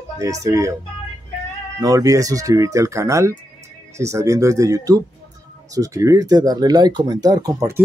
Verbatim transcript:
de este video. No olvides suscribirte al canal, si estás viendo desde YouTube, suscribirte, darle like, comentar, compartir.